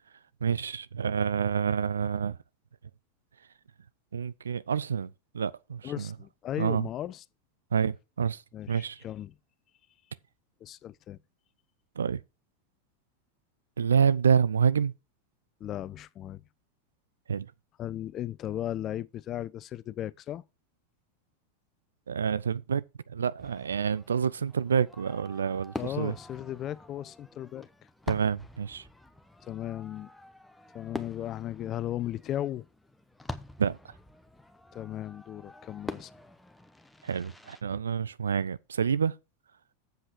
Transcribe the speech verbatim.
ماشي آه... ممكن ارسنال. لا مش. ارسنال، ايوه اه ما ارسنال. ايوه ارسنال ماشي ماشي. كمل، اسال تاني. طيب اللاعب ده مهاجم؟ لا مش مهاجم. حلو. هل انت بقى اللعيب بتاعك ده سيرد باك صح؟ آه سيرت باك؟ لا يعني انت قصدك سنتر باك بقى ولا ولا نص اه باك؟ سيرد باك هو السنتر باك. تمام ماشي. تمام. تمام بقى احنا كده، هل هو ميليتاو؟ لا. تمام دورك كمل اسال. حلو احنا قلنا مش مهاجم. سليبة؟